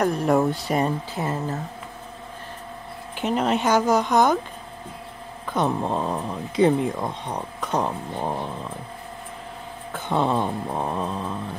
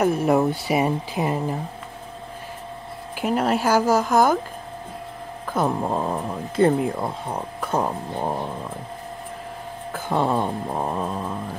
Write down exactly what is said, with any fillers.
Hello, Santana. Can I have a hug? Come on, give me a hug. Come on. Come on.